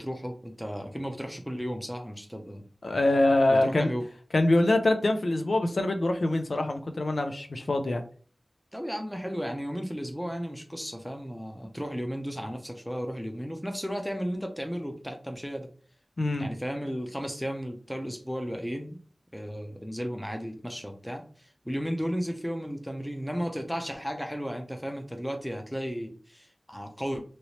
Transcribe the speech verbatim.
بتروحوا انت اكيد ما بتروحش كل يوم صح؟ مش هتبقى آه بتروح كام كان يوم؟ كان بيقول لنا ثلاث ايام في الاسبوع، بس انا بقيت بروح يومين صراحه من كتر ما انا مش مش فاضي يعني. طب يا عم حلو، يعني يومين في الاسبوع يعني مش قصه فاهم. آه، تروح اليومين دوس على نفسك شويه وروح اليومين، وفي نفس الوقت اعمل اللي انت بتعمله بتاع التمشيه ده. يعني امم فاهم الخمس ايام بتوع الاسبوع الباقيين آه، انزلهم عادي اتمشى وبتاع، واليومين دول انزل فيهم التمرين، انما ما تقطعش حاجه حلوه. انت فاهم انت دلوقتي هتلاقي قوي